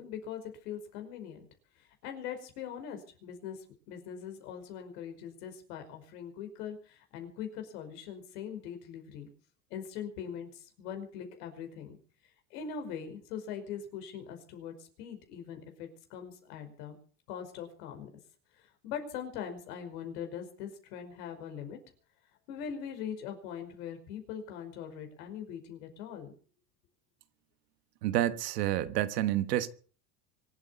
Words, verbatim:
because it feels convenient. And let's be honest, business businesses also encourages this by offering quicker and quicker solutions, same day delivery, instant payments, one click everything. In a way, society is pushing us towards speed even if it comes at the cost of calmness. But sometimes I wonder, does this trend have a limit? Will we reach a point where people can't tolerate any waiting at all? That's uh, that's an interest